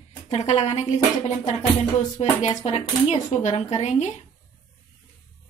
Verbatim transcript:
तड़का लगाने के लिए सबसे पहले हम तड़का पैन को उस पर गैस पर रखेंगे, उसको गर्म करेंगे।